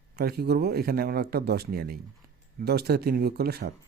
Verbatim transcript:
তাহলে কী করবো, এখানে আমরা একটা দশ নিয়ে নিই, দশ থেকে তিন বিয়োগ করলে সাত,